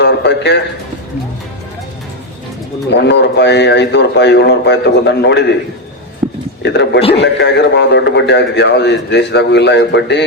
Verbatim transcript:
ರೂಪಾಯಿಗೆ ಮುನ್ನೂರು ರೂಪಾಯಿ ಐದ್ನೂರು ರೂಪಾಯಿ ಏಳ್ನೂರು ರೂಪಾಯಿ ತಗೋದನ್ನ ನೋಡಿದೀವಿ. ಇದ್ರ ಬಡ್ಡಿ ಲೆಕ್ಕ ಆಗಿರೋ ಬಹಳ ದೊಡ್ಡ ಬಡ್ಡಿ ಆಗಿದೆ. ಯಾವ ದೇಶದಾಗೂ ಇಲ್ಲ ಈ ಬಡ್ಡಿ.